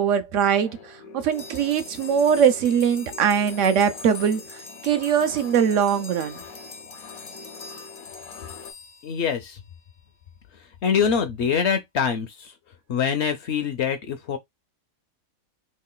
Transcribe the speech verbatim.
over pride often creates more resilient and adaptable careers in the long run. Yes, and you know, there are times when I feel that if